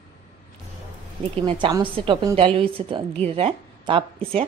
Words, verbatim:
देखिए मैं चामच से टॉपिंग डाली हुई, इससे तो गिर रहा है, तो आप इसे